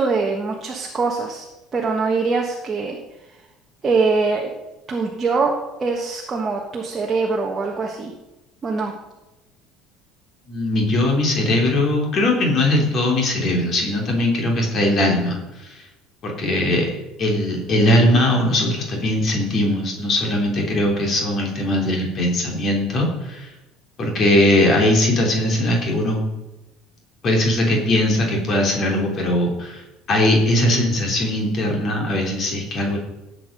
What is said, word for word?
de muchas cosas, pero no dirías que eh, tu yo es como tu cerebro o algo así, ¿o no? Mi yo, mi cerebro, creo que no es del todo mi cerebro, sino también creo que está el alma, porque el, el alma o nosotros también sentimos, no solamente creo que son el tema del pensamiento, porque hay situaciones en las que uno puede decirse que piensa que puede hacer algo, pero hay esa sensación interna, a veces si es que algo